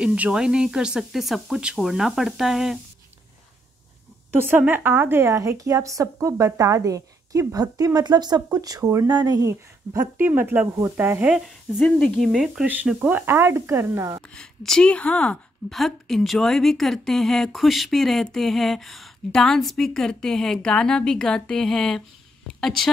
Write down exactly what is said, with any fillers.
Enjoy नहीं कर सकते, सब कुछ छोड़ना पड़ता है। तो समय आ गया है कि आप सबको बता दें कि भक्ति मतलब सब कुछ छोड़ना नहीं, भक्ति मतलब होता है जिंदगी में कृष्ण को ऐड करना। जी हाँ, भक्त इंजॉय भी करते हैं, खुश भी रहते हैं, डांस भी करते हैं, गाना भी गाते हैं, अच्छा